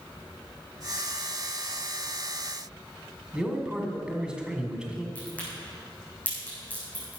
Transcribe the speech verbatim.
The only part about Gunner's training which I hate